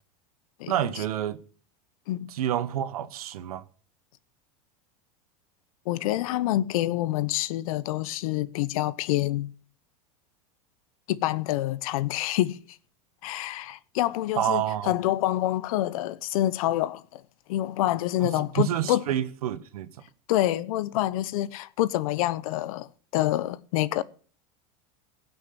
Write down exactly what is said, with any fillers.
那你觉得嗯，吉隆坡好吃吗？我觉得他们给我们吃的都是比较偏一般的餐厅，要不就是很哦，多观光客的，真的超有名的，因为不然就是不那种不是不是 不 street food 那种。对，或者不然就是不怎么样的的那个。